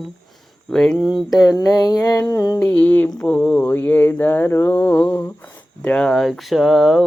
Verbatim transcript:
వెంటనే ఎండిపోయెదరు ద్రాక్ష